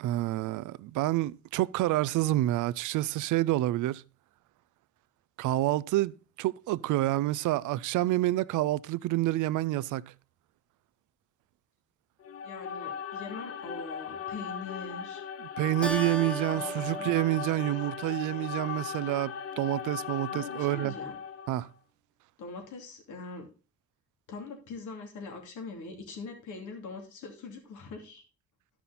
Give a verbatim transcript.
Ee, Ben çok kararsızım ya. Açıkçası şey de olabilir. Kahvaltı çok akıyor yani. Mesela akşam yemeğinde kahvaltılık ürünleri yemen yasak. Yani yemem o peynir. Peyniri yemeyeceksin, sucuk yemeyeceksin, yumurta yemeyeceksin mesela. Domates, domates Bir şey öyle. diyeceğim. Ha. Domates yani tam da pizza mesela akşam yemeği içinde peynir, domates ve sucuk var.